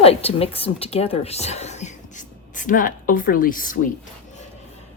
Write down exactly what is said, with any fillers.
I like to mix them together so it's not overly sweet.